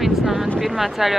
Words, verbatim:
Viņas no man pirmā ceļojuma